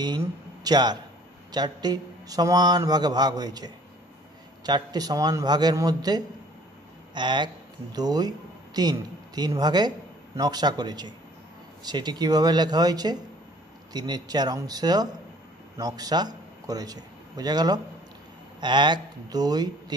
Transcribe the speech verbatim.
তিন চার, চারটি সমান ভাগে ভাগ হয়েছে। চারটি সমান ভাগের মধ্যে এক দুই তিন তিন ভাগে নকশা করেছি। সেটি কিভাবে লেখা হয়েছে? তিনের চার অংশে নকশা করেছে। বোঝা গেল? এক দুই